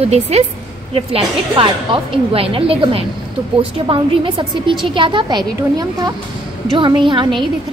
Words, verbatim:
तो this is reflected part of inguinal ligament. तो posterior boundary में सबसे पीछे क्या था, पेरिटोनियम था, जो हमें यहाँ नहीं दिख रहा।